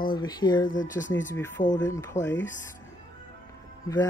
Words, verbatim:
Over here that just needs to be folded in place. That